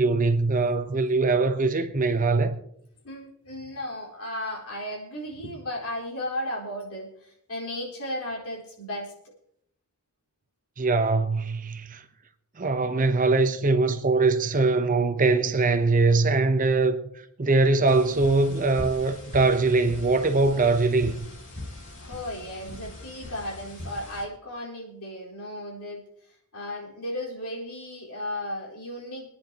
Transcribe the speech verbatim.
unique. Uh, will you ever visit Meghalaya? Mm, no, uh, I agree, but I heard about it. The nature at its best. Yeah, uh, Meghalaya is famous for its uh, mountains, ranges, and uh, there is also uh, Darjeeling. What about Darjeeling? Oh yes, the tea gardens are iconic there. No, that uh, there is very uh, unique